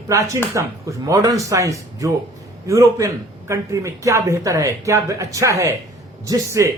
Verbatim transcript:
प्राचीनतम कुछ modern science जो यूरोपियन कंट्री में क्या बेहतर है, क्या अच्छा है, जिससे